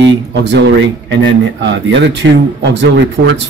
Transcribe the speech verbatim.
auxiliary, and then uh, the other two auxiliary ports